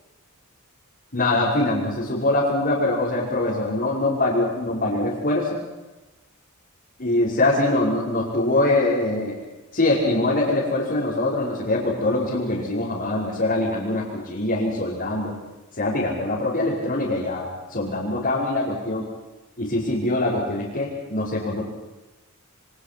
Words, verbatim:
Nada, al final no se supo la fuga, pero, o sea, el profesor no, nos valió, nos valió el esfuerzo y sea así, nos, nos, nos tuvo, eh, sí, estimó el, el esfuerzo de nosotros, no sé qué, por todo lo que hicimos, que lo hicimos jamás, eso era ligando unas cuchillas y soldando, o sea, tirando la propia electrónica ya, soldando cable y la cuestión, y sí sirvió, la cuestión es que, no sé, por,